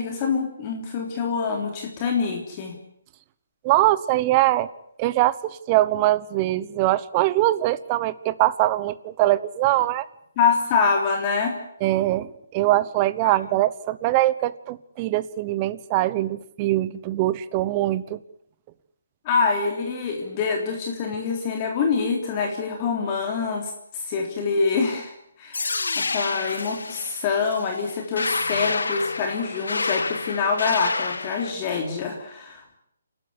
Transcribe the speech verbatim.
Sabe um, um filme que eu amo? Titanic. Nossa, e é. Eu já assisti algumas vezes. Eu acho que umas duas vezes também, porque passava muito na televisão, né? Passava, né? É, eu acho legal, interessante. Mas aí o que é que tu tira assim de mensagem do filme que tu gostou muito? Ah, ele de- do Titanic, assim, ele é bonito, né? Aquele romance, aquele, aquela emoção ali, você torcendo por eles ficarem juntos, aí pro final vai lá, aquela tragédia.